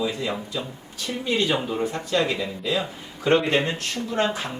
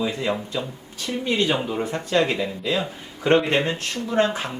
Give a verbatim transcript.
에서 영 점 칠 밀리미터 정도를 삭제하게 되는데요. 그렇게 되면 충분한 강